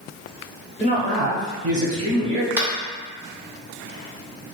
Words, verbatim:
Do not laugh, he is extremely weird.